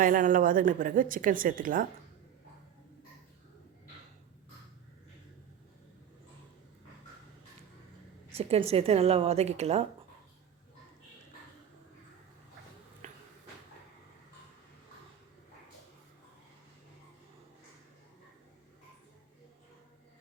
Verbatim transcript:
எல்லாம் நல்லா வதங்கின பிறகு சிக்கன் சேர்த்துக்கலாம். சிக்கன் சேர்த்து நல்லா வதக்கிக்கலாம்.